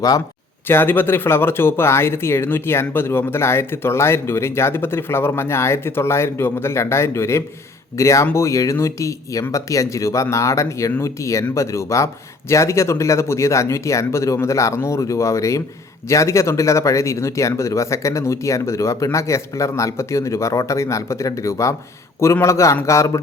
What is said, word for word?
ജാതിപത്രി flower ചുവപ്പ് ആയിരത്തി എഴുന്നൂറ്റി അൻപത് രൂപ മുതൽ ആയിരത്തി തൊള്ളായിരം രൂപ വരെയും, ജാതിപത്രി ഫ്ലവർ മഞ്ഞ ആയിരത്തി തൊള്ളായിരം രൂപ മുതൽ രണ്ടായിരം രൂപ വരെയും, ഗ്രാമ്പു എഴുന്നൂറ്റി എൺപത്തി അഞ്ച് രൂപ, നാടൻ എണ്ണൂറ്റി എൺപത് രൂപ, ജാതിക്ക തൊണ്ടില്ലാതെ പുതിയത് അഞ്ഞൂറ്റി അൻപത് രൂപ മുതൽ അറുന്നൂറ് രൂപ വരെയും, ജാതിക്ക തൊണ്ടില്ലാതെ പഴയത് ഇരുന്നൂറ്റി അൻപത് രൂപ, സെക്കൻഡ് നൂറ്റി അൻപത് രൂപ, പിണ്ണാക്ക് എസ്പിലർ നാൽപ്പത്തിയൊന്ന് രൂപ, റോട്ടറി നാൽപ്പത്തിരണ്ട് രൂപ, കുരുമുളക് അൺകാർബിഡ്